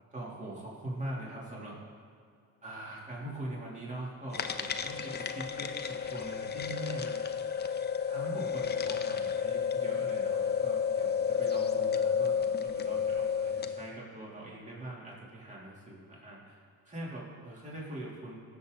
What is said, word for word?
ก็โอ้โฮขอบคุณมากเลยครับสำหรับอ่าการพูดคุยในวันนี้เนาะก็โอ้โฮก็เป็นฟีดแบ็กที่สมควรเลยที่ทำให้ผมเปิดมุมมองใหม่ได้เยอะเลยเนาะก็เดี๋ยวจะไปลองดูนะครับว่าเออเราจะเอาอะไรมาใช้กับตัวเราเองได้บ้างอาจจะไปหาหนังสือมาอ่านแค่แบบเออแค่ได้คุยกับคุณ